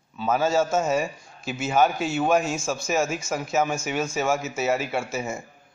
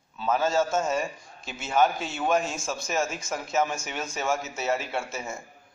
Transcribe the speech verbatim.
माना जाता है कि बिहार के युवा ही सबसे अधिक संख्या में सिविल सेवा की तैयारी करते हैं।